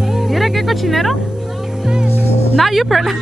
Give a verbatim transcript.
Mira qué cochinero. Not you, Perla.